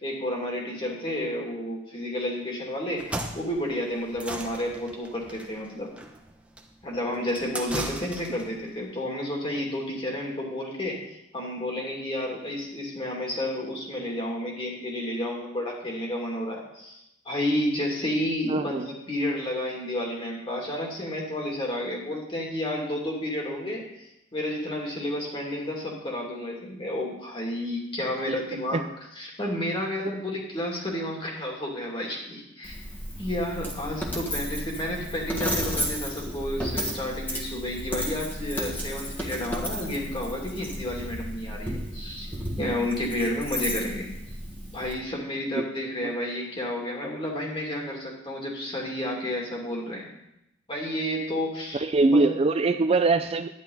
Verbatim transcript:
एक और हमारे टीचर थे वो फिजिकल एजुकेशन वाले, वो भी बढ़िया थे, मतलब हमारे बहुत वो करते थे, मतलब मतलब हम जैसे बोल देते थे वैसे कर देते थे। तो हमने सोचा ये दो टीचर हैं उनको बोल के हम बोलेंगे कि यार इस इसमें हमें सर उसमें ले जाओ, हमें गेम के लिए ले जाओ, हमें बड़ा खेलने का मन हो रहा है। भाई जैसे ही हाँ हाँ। मतलब पीरियड लगा हिंदी वाले मैम का, अचानक से मैथ वाले सर आ गए, बोलते हैं कि आज दो दो पीरियड होंगे, मेरा जितना भी सिलेबस पेंडिंग था सब करा दूंगा इसमें। ओ भाई क्या मेरा दिमाग, और मेरा क्या था, पूरी क्लास का दिमाग खराब हो गया भाई। यार आज तो पहले से मैंने तो पहले से ऐसे बता दिया था सबको स्टार्टिंग में सुबह ही कि भाई आज सेवन्थ पीरियड हमारा गेम का होगा, क्योंकि हिंदी वाली मैडम नहीं आ रही है, या उनके पीरियड में मजे करेंगे। भाई सब मेरी तरफ देख रहे हैं, भाई ये क्या हो गया। मैं बोला भाई मैं क्या कर सकता हूँ जब सर ही आके ऐसा बोल रहे हैं। भाई ये तो भाई ये भी है, मतलब और एक बार ऐसा भी